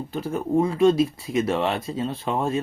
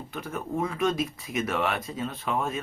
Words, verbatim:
উত্তরটাকে উল্টো দিক থেকে দেওয়া আছে যেন সহজে